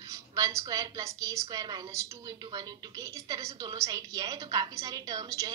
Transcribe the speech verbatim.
One square plus के square minus two into one into के, इस तरह से दोनों साइड किया है। तो काफ़ी सारे टर्म्स जो है